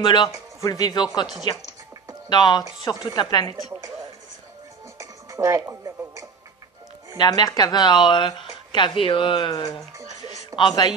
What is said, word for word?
Mais là, vous le vivez au quotidien, dans, sur toute la planète. Ouais. La mer qui avait, euh, qui avait euh, envahi